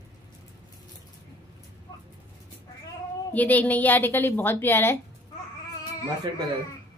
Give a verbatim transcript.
ये देखने ये आर्टिकल ही बहुत प्यारा है।